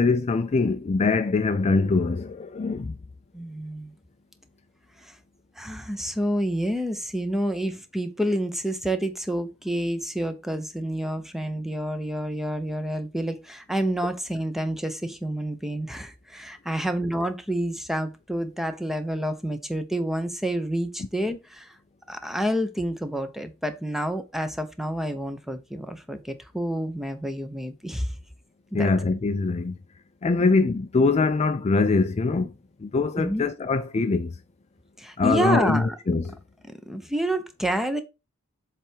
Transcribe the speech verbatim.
there is something bad they have done to us. So, yes, you know, if people insist that it's okay, it's your cousin, your friend, your, your, your, your, I'll be like, I'm not saying that I'm just a human being. I have not reached up to that level of maturity. Once I reach there, I'll think about it. But now, as of now, I won't forgive or forget whomever you may be. Yeah, That's it. that is right. And maybe those are not grudges, you know, those are Mhm. just our feelings, our, our Yeah, emotions. we're not caring.